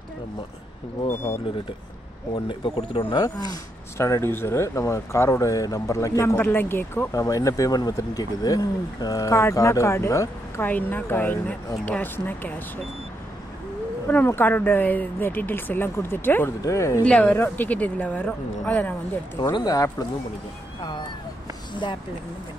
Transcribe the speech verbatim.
ஆமாம், இப்போது Harley rate ஒன்று இப்போ கொடுத்துட்டோம்னா ஸ்டாண்டர்ட் யூஸரு நம்ம காரோட நம்பர்லாம் நம்பர்லாம் கேட்கும். நம்ம என்ன பேமெண்ட் மெத்தட்னு கேட்குது. கார்டுனா கார்டு, காயின்னா காயின், கேஷ்னா கேஷ். இப்போ நம்ம காரோட இந்த டீட்டெயில்ஸ் எல்லாம் கொடுத்துட்டு கொடுத்துட்டு இதில் வரும் டிக்கெட், இதில் வரும். அதை நான் வந்து எடுத்துக்கிறோம். இந்த ஆப்லேருந்து பண்ணிக்கலாம். இந்த ஆப்லேருந்து